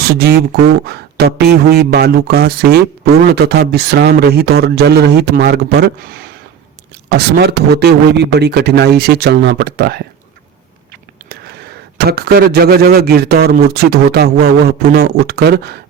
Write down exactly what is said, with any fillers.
उस जीव को तपी हुई बालुका से पूर्ण तथा विश्राम रहित और जल रहित मार्ग पर असमर्थ होते हुए भी बड़ी कठिनाई से चलना पड़ता है। थककर जगह जगह गिरता और मूर्छित होता हुआ वह पुनः उठकर